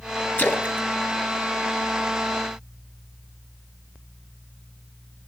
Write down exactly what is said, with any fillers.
(no speech)